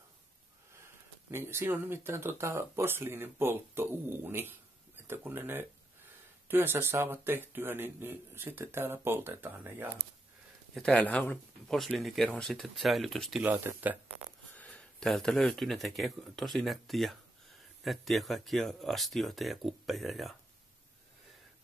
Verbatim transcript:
Niin siinä on nimittäin tota posliinin polttouuni, että kun ne, ne työnsä saavat tehtyä, niin, niin sitten täällä poltetaan ne. Ja, ja täällähän on posliinikerhon sitten säilytystilat, että täältä löytyy, ne tekee tosi nättiä, nättiä kaikkia astioita ja kuppeja ja